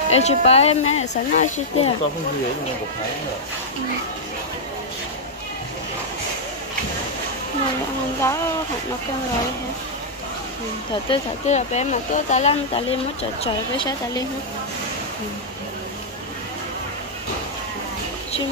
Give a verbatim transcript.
에 주바에 매 산나 시대. Nó giáo hạt nó cân rồi ha. Thật tư thật tư là bé mà tôi ta làm ta lên mất trời trời với sẽ ta lên hết.